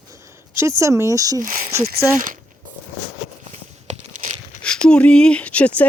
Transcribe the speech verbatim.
Чи це миші, чи це щурі, чи це